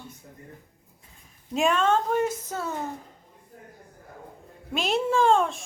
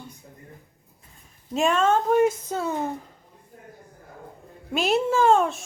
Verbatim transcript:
Ne yapıyorsun? Minnoş.